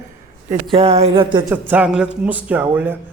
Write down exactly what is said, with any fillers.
त्याच्या आईला त्याच्यात चांगल्याच मुसक्या आवडल्या.